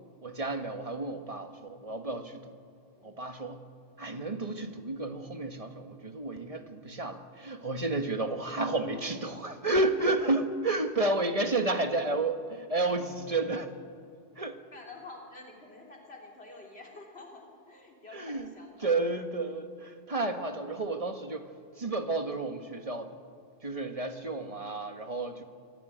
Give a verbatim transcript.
我家里面我还问我爸，我说我要不要去读，我爸说，哎，能读去读一个，然后后面想想，我觉得我应该读不下来，我现在觉得我还好没去读，不然我应该现在还在 L L 级真的。不然的话，我觉得你可能像像你朋友一样，有点想法。真的太夸张，然后我当时就基本报都是我们学校的，就是人家秀嘛，然后就